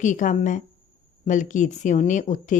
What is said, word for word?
ਕੀ ਕੰਮ ਹੈ? ਮਲਕੀਤ ਸਿੰਘ ਨੇ ਉੱਥੇ